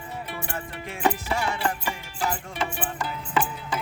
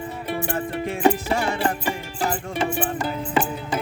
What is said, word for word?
কোন চোখের ইশারাতে পাগল বানাইছে।